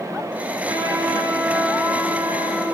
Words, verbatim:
(no speech)